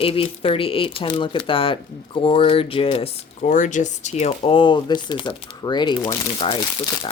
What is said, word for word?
A B thirty-eight ten, look at that. Gorgeous, gorgeous teal. Oh, this is a pretty one, you guys. Look at